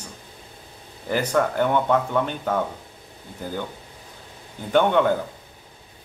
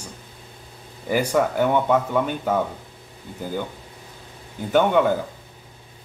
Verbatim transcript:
Essa é uma parte lamentável, entendeu? Então, galera,